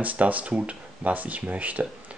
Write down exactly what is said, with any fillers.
das tut, was ich möchte.